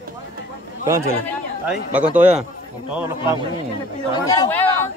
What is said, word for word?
Con chị này. Bà con tôi à? Con tôi nó con.